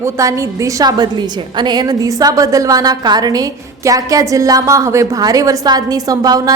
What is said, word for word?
પોતાની દિશા બદલી છે અને એને દિશા બદલવાના કારણે કયા કયા જિલ્લામાં હવે ભારે વરસાદની સંભાવના